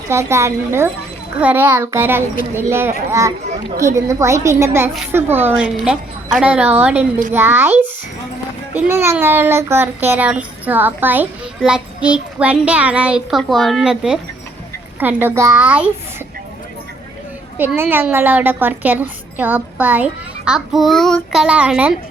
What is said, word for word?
ഒക്കെ കണ്ടു. കുറേ ആൾക്കാർ അതിൽ ഇരുന്ന് പോയി. പിന്നെ ബസ് പോകുന്നുണ്ട്, അവിടെ റോഡുണ്ട് ഗായ്സ്. പിന്നെ ഞങ്ങൾ കുറച്ച് നേരം അവിടെ സ്റ്റോപ്പായി. ഇലക്ട്രിക് വണ്ടിയാണ് ഇപ്പോൾ പോകുന്നത് കണ്ടു ഗായ്സ്. പിന്നെ ഞങ്ങളവിടെ കുറച്ച് നേരം സ്റ്റോപ്പായി. ആ പൂക്കളാണ്